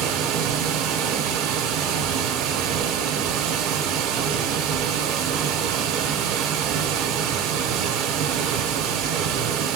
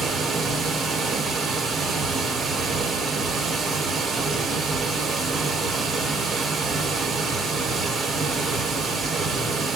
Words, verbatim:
(no speech)